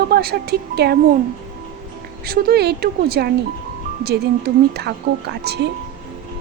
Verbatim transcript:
ভালোবাসা ঠিক কেমন শুধু এইটুকু জানি, যেদিন তুমি থাকো কাছে